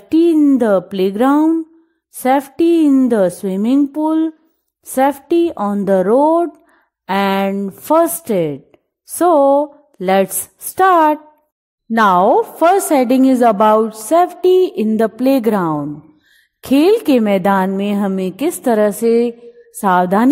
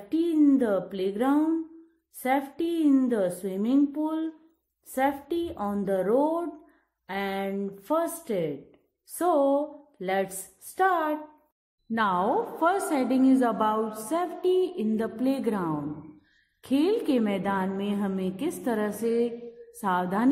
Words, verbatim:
safety in the playground, safety in the swimming pool, safety on the road, and first aid. So, let's start. Now, first heading is about safety in the playground. खेल के मैदान में हमें किस तरह से सावधानी